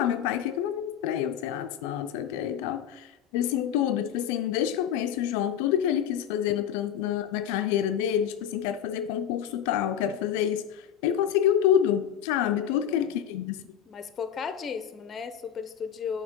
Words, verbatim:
meu pai fica fazendo pra eu, sei lá, não, não sei o que e tal. Mas, assim, tudo, tipo assim, desde que eu conheço o João, tudo que ele quis fazer no trans- na, na carreira dele, tipo assim, quero fazer concurso tal, quero fazer isso. Ele conseguiu tudo, sabe? Tudo que ele queria, assim. Mas focadíssimo, né? Super estudioso.